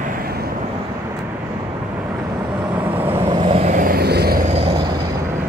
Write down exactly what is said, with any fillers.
(no speech)